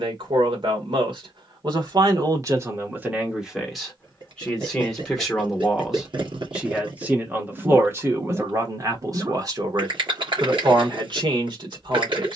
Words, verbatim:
they quarreled about most was a fine old gentleman with an angry face. She had seen his picture on the walls. She had seen it on the floor, too, with a rotten apple squashed over it, for the farm had changed its politics.